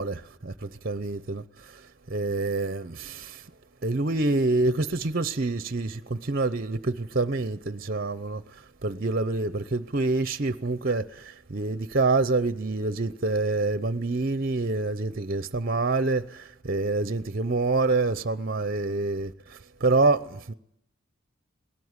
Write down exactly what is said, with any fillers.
eh, praticamente, no? E, e lui, questo ciclo si, si, si continua ripetutamente, diciamo, no? Per dirla breve, perché tu esci comunque di, di casa, vedi la gente, i bambini, la gente che sta male, la gente che muore, insomma, e, però